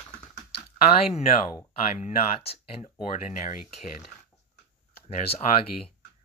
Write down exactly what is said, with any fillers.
I know I'm not an ordinary kid. There's Augie.